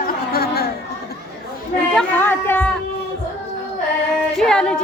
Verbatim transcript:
这花家，只要能。